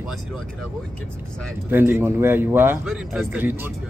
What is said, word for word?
depending on where you are. I greet you.